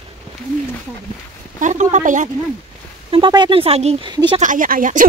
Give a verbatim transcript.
Parang ang papayat. Ang papayat ng saging. Hindi siya kaaya-aya.